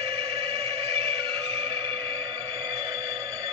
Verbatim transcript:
(no speech)